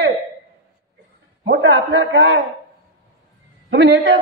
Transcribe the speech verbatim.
मोठं आपल्याला काय, तुम्ही नेते